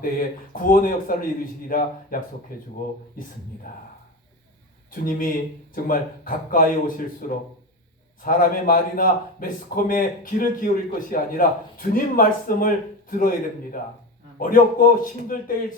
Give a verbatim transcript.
때에 구원의 역사를 이루시리라 약속해주고 있습니다. 주님이 정말 가까이 오실수록 사람의 말이나 매스컴에 귀를 기울일 것이 아니라 주님 말씀을 들어야 됩니다. 어렵고 힘들 때일수록